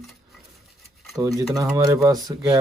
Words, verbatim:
तो जितना हमारे पास गैप